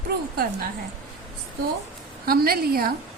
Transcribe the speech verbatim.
Prove करना है। तो हमने लिया